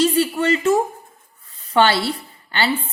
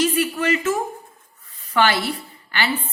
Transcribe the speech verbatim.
is equal to five and